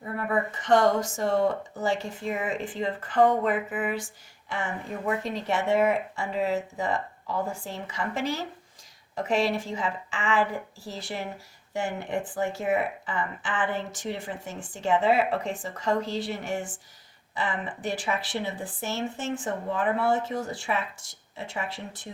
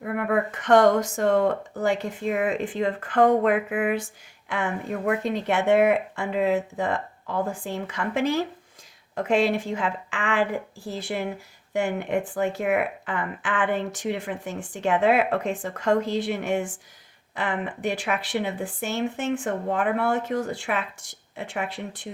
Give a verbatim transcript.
remember co, so like if you're if you have co-workers, um, you're working together under the all the same company, okay? And if you have adhesion, then it's like you're um, adding two different things together. Okay, so cohesion is um, the attraction of the same thing. So water molecules attract attraction to